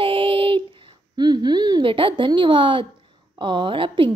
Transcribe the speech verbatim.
हम्म बेटा धन्यवाद। और अब पिंकी